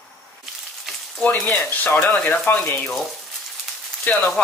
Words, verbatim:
锅里面少量的给它放一点油，这样的话。